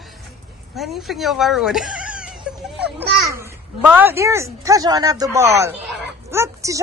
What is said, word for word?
Why do you fling you over the road? Ball, there, Tajon have the ball. Look, Tajon.